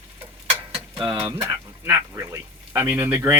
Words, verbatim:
Um, not, not really. I mean, in the grand